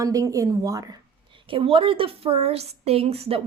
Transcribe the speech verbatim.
in water. Okay, what are the first things that